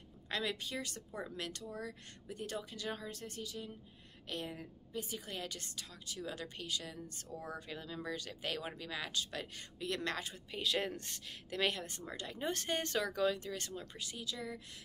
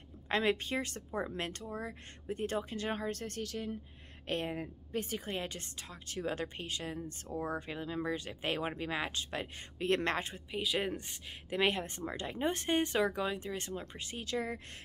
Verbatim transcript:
I'm a peer support mentor with the Adult Congenital Heart Association, and basically I just talk to other patients or family members if they want to be matched, but we get matched with patients. They may have a similar diagnosis or going through a similar procedure,